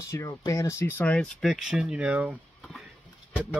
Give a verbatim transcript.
you know, fantasy, science fiction, you know, hypno